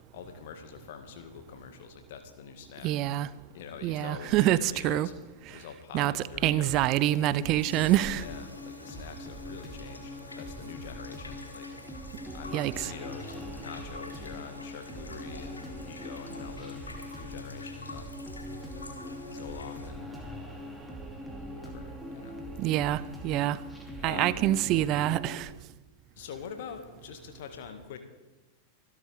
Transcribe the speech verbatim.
all the commercials are pharmaceutical commercials. Like that's the new snap. Yeah. You know, yeah, that's true. Now it's anxiety medication. Yeah, like the snacks have really changed. That's the new generation. Like, I'm Yikes. On Doritos, nachos, you're on charcuterie and ego, and now the new generation is on so long. And, yeah, yeah. I, I can see that. So what about, just to touch on quick